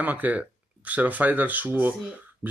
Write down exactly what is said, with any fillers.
ma che se lo fai dal suo sì.